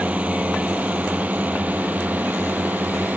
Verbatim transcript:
(no speech)